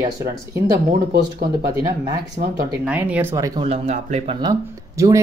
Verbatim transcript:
Assurance இந்த மூணு போஸ்ட்டுக்கு வந்து பார்த்தீங்கன்னா மேக்ஸிமம் டுவெண்ட்டி நைன் இயர்ஸ் வரைக்கும் உள்ளவங்க அப்ளை பண்ணலாம். ஜூனியர்